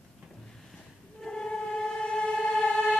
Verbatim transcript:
(no speech)